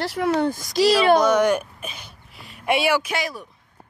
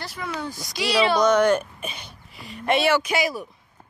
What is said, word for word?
Just from a mosquito. mosquito but... Hey, yo, Caleb.